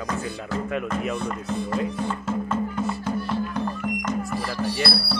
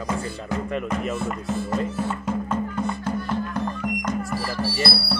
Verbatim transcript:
Vamos en la ruta de los diablos de Siloé. Escuela taller.